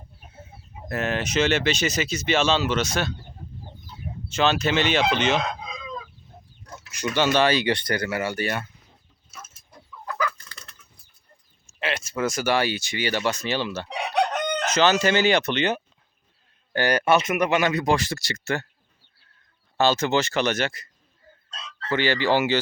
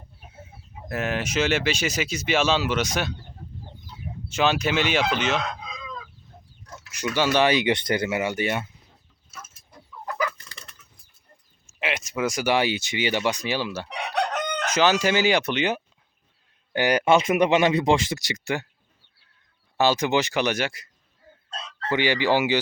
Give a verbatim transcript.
Ee, şöyle beşe sekiz bir alan burası. Şu an temeli yapılıyor. Şuradan daha iyi gösteririm herhalde ya. Evet, burası daha iyi. Çiviye de basmayalım da. Şu an temeli yapılıyor. Ee, altında bana bir boşluk çıktı. Altı boş kalacak. Buraya bir on göz